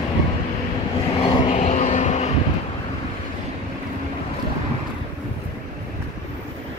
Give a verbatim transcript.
(no speech)